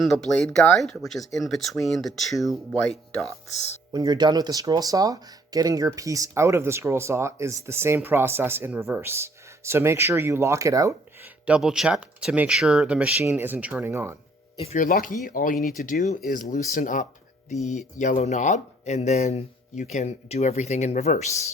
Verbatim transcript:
the blade guide, which is in between the two white dots. When you're done with the scroll saw, getting your piece out of the scroll saw is the same process in reverse. So make sure you lock it out, double check to make sure the machine isn't turning on. If you're lucky, all you need to do is loosen up the yellow knob and then you can do everything in reverse.